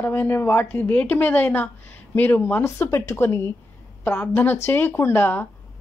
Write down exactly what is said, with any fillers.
వాటి వేటి మీదైనా మీరు మనస్సు పెట్టుకొని ప్రార్థన చేయకుండా